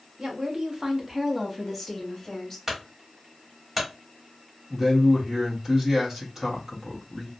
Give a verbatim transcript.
Yet where do you find a parallel for this state of affairs? Then we will hear enthusiastic talk about re-